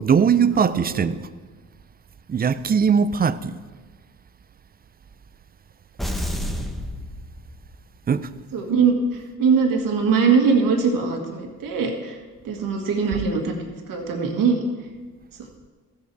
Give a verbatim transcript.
どういうパーティーしてんの？焼き芋パーティー？ん？そうみん、みんなでその前の日に落ち葉を集めて、でその次の日のために使うために